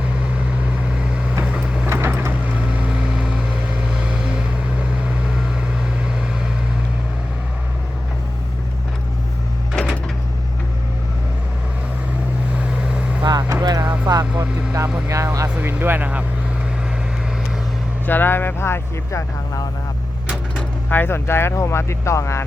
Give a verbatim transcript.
ฝากด้วยนะครับฝากกดติดตามผลงานของอัศวินด้วยนะครับจะได้ไม่พลาดคลิปจากทางเรานะครับใครสนใจก็โทรมาติดต่องาน